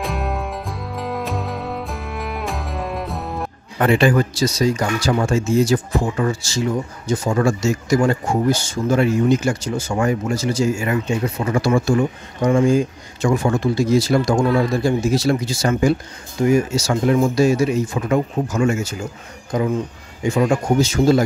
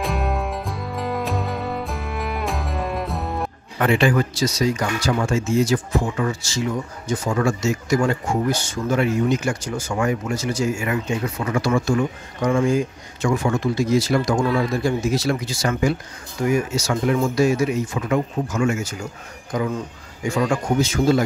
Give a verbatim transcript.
আর এটাই হচ্ছে সেই গামছা মাথায় দিয়ে যে ফটোটা ছিল, যে ফটোটা দেখতে মানে খুবই সুন্দর আর ইউনিক লাগছিল। সবাই বলেছিল যে এরা ওই টাইপের ফটোটা তোমরা তোলো, কারণ আমি যখন ফটো তুলতে গিয়েছিলাম তখন ওনাদেরকে আমি দেখেছিলাম কিছু স্যাম্পেল, তো এই স্যাম্পেলের মধ্যে এদের এই ফটোটাও খুব ভালো লেগেছিলো, কারণ এই ফটোটা খুবই সুন্দর লাগে।